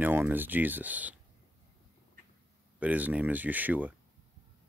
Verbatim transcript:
know him as Jesus, but his name is Yeshua.